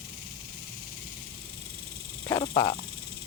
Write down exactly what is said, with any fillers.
Pedophile.